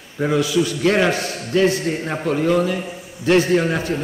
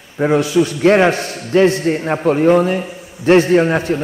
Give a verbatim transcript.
pero sus guerras desde Napoleón, desde el nacionalismo,